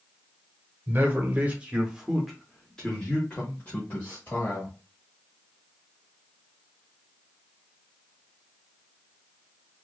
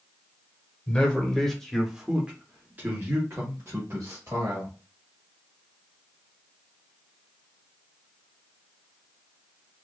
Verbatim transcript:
Never lift your foot till you come to the stile.